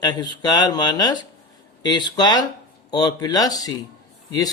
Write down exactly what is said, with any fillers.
x square minus ए square और plus सी,